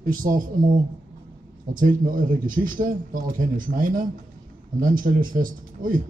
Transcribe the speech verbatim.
Ich sage immer, erzählt mir eure Geschichte, da erkenne ich meine. Und dann stelle ich fest, ui,